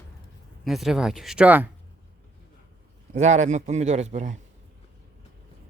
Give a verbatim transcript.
Не зривати. Що? Зараз ми помідори збираємо.